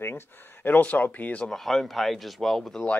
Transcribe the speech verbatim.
things. It also appears on the homepage as well with the latest